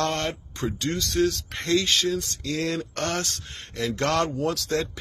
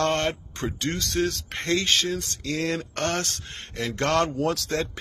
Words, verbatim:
God produces patience in us, and God wants that